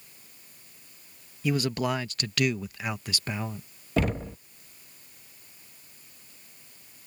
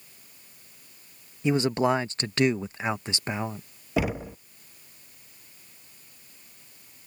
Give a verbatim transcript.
He was obliged to do without this balance.